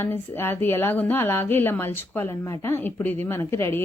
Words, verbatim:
అది ఎలాగుందో అలాగే ఇలా మలుచుకోవాలన్నమాట. ఇప్పుడు ఇది మనకి రెడీ